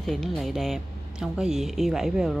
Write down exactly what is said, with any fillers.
thì nó lại đẹp, không có gì y bảy bèo